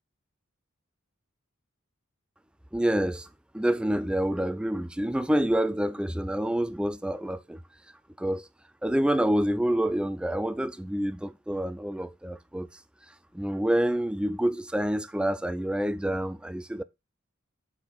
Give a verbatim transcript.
Yes, definitely, I would agree with you. When you asked that question, I almost burst out laughing because I think when I was a whole lot younger, I wanted to be a doctor and all of that. But you know, when you go to science class and you write jam and you see that